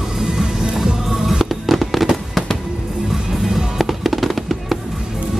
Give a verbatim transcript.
(no speech)